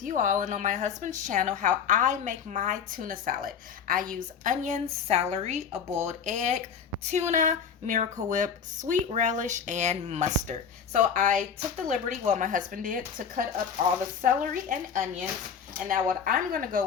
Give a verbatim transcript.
you all and on my husband's channel how I make my tuna salad. I use onions, celery, a boiled egg, tuna, Miracle Whip, sweet relish, and mustard. So I took the liberty, well my husband did, to cut up all the celery and onions. And now what I'm going to go